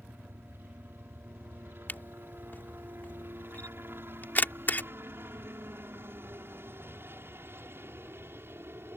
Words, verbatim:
(no speech)